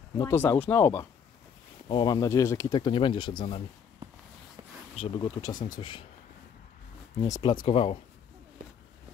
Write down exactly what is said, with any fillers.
No to załóż na oba. O, mam nadzieję, że Kitek to nie będzie szedł za nami. Żeby go tu czasem coś nie splackowało.